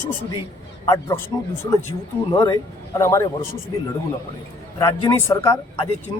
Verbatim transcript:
વર્ષો સુધી આ ડ્રગ્સનું દૂષણ જીવતું ન રહે અને અમારે વર્ષો સુધી લડવું ન પડે. રાજ્યની સરકાર આજે ચિંતા